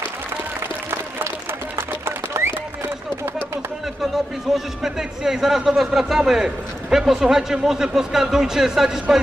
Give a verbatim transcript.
Zresztą chłopaków z Dolnych Konopi złożyć petycję i zaraz do was wracamy. Wy posłuchajcie muzy, poskandujcie, sadzić